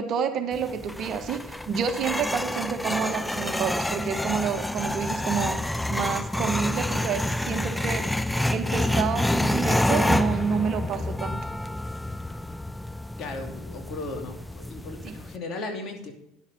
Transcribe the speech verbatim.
todo depende de lo que tú pidas, ¿sí? Yo siempre casi siempre como la comedora, porque es como, lo, como tú dices, como más comible, porque a veces siento que el pescado no, no me lo paso tanto. Claro, o crudo, no. En general a mí me,